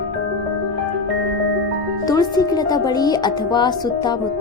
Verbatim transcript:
ತುಳಸಿ ಗಿಡದ ಬಳಿ ಅಥವಾ ಸುತ್ತಮುತ್ತ